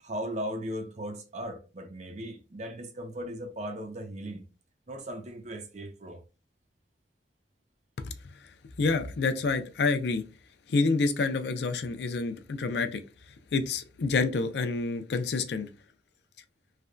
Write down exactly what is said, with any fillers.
how loud your thoughts are, but maybe that discomfort is a part of the healing, not something to escape from. Yeah, that's right. I agree. Healing this kind of exhaustion isn't dramatic. It's gentle and consistent.